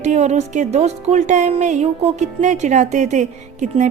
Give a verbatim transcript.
और उसके दोस्त स्कूल टाइम में यू को कितने चिढ़ाते थे, कितने